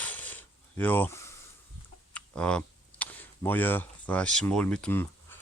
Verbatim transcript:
Ja, äh, Meier war ich mal mit dem